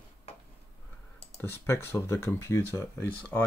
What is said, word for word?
the specs of the computer. It's